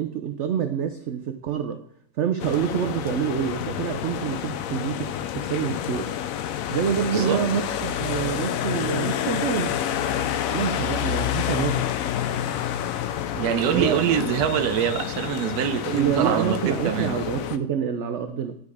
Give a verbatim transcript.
انتوا انتوا اجمد ناس في في القاره، فانا مش هقول لكم برضه تعملوا ايه، احنا كده كنتوا بتشوفوا في الفيديو بتتكلموا كتير زي ما برضه بالظبط نفس يعني قول لي قول لي الذهاب ولا الاياب، عشان بالنسبه لي التوقيت طالع على النقيض تماما. اللي على الارض اللي كان اللي على ارضنا